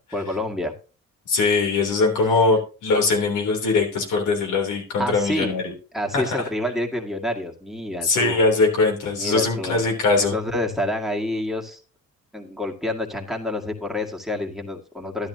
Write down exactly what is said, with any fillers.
por Colombia. Sí, y esos son como los enemigos directos, por decirlo así, contra Así, Millonario. así es el rival directo de Millonarios. Mira Sí, tú, haz de cuentas, eso es mira un tú. clasicazo. Entonces estarán ahí ellos golpeando, chancándolos ahí por redes sociales diciendo, o nosotros